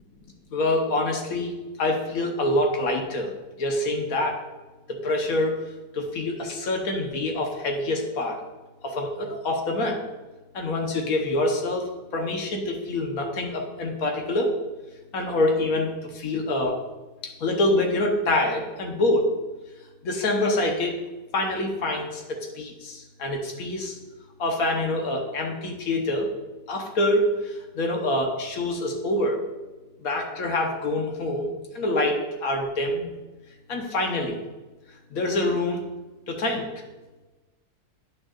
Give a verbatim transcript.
Well, honestly, I feel a lot lighter just saying that. The pressure to feel a certain way of heaviest part of, a, of the month. And once you give yourself permission to feel nothing of- in particular, and or even to feel a little bit, you know, tired and bored, December psychic finally finds its peace, and its peace of an you know uh, empty theater after the you know uh, shows is over. The actor have gone home and the lights are dim, and finally there's a room to think.